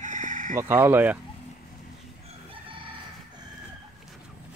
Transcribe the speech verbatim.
ว่าเขาเลยอ่ะ